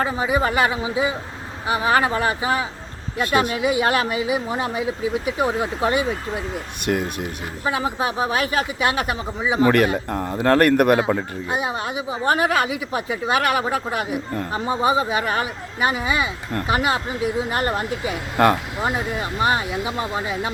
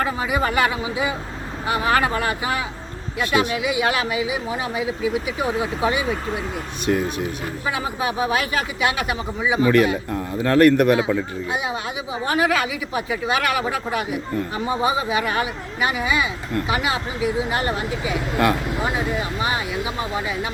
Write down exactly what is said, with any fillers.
மாடு வல்லாரம் வந்து வான பலாக்கம் எட்டாம் மைல் ஏழாம் மைல் மூணாம் மைல் இப்படி வித்துட்டு ஒரு ஒரு கொலை வச்சு வருது. சரி சரி சரி. இப்போ நமக்கு வயசாக்கு தேங்காய் சமைக்க முடியல முடியல அதனால இந்த வேலை பண்ணிட்டு இருக்கு. அது ஓனரை அள்ளிட்டு பார்த்துட்டு வேற ஆளை விடக்கூடாது. அம்மா போக வேற ஆள். நான் கண்ணு அப்படின்னு இருபது நாளில் வந்துட்டேன். ஓனர் அம்மா எங்கம்மா போனேன் என்ன